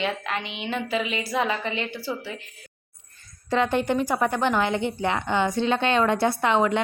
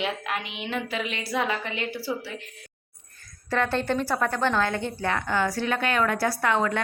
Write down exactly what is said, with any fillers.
आणि नंतर लेट झाला का लेटच होतोय. तर आता इथं मी चपात्या बनवायला घेतल्या. श्रीला काय एवढा जास्त आवडला